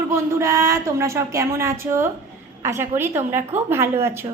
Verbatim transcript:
বন্ধুরা তোমরা সব কেমন আছো? আশা করি তোমরা খুব ভালো আছো।